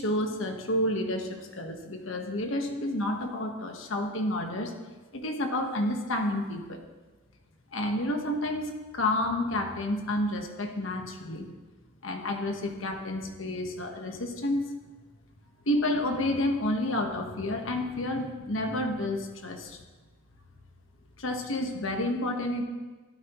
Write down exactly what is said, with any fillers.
shows uh, true leadership skills because leadership is not about uh, shouting orders, it is about understanding people. And you know, sometimes calm captains earn respect naturally, and aggressive captains face uh, resistance. People obey them only out of fear, and fear never builds trust. Trust is very important